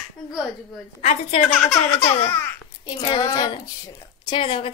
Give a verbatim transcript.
আচ্ছা ছেড়ে দাও ছেড়ে দাও ছেড়ে দাও ছেড়ে দাও ছেড়ে দাও